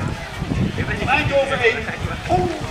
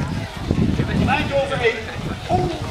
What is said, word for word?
Lijntje over één.